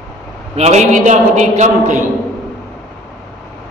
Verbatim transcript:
ناغي ودا خودي کم کئی